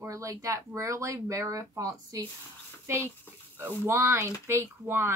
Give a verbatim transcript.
or like that really very fancy fake wine, fake wine.